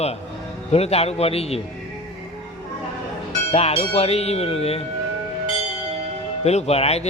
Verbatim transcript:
થોડું તારું પડી ગયું તારું પડી ગયું પેલું કે પેલું ભરાય